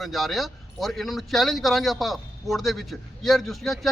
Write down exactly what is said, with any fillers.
ਜਾ ਰਹੇ ਆ ਔਰ ਇਹਨਾਂ ਨੂੰ ਚੈਲੰਜ ਕਰਾਂਗੇ ਆਪਾਂ ਕੋਰਟ ਦੇ ਵਿੱਚ ਇਹ ਰਜਿਸਟਰੀਆਂ